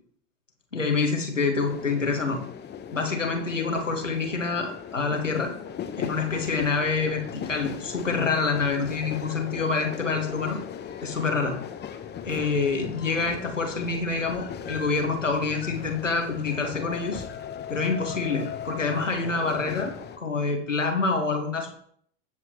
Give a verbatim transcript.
Y ahí me dicen si te, te, te interesa o no. Básicamente llega una fuerza alienígena a la Tierra en una especie de nave vertical, súper rara la nave, no tiene ningún sentido aparente para el ser humano, es súper rara. Eh, llega esta fuerza alienígena, digamos, el gobierno estadounidense intenta comunicarse con ellos, pero es imposible, porque además hay una barrera como de plasma o alguna